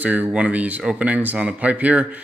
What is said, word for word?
through one of these openings on the pipe here.